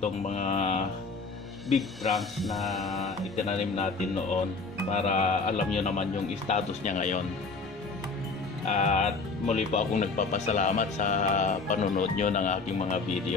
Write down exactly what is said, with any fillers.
Itong mga big branch na itinanim natin noon para alam nyo naman yung status niya ngayon. At muli po akong nagpapasalamat sa panonood nyo ng aking mga video.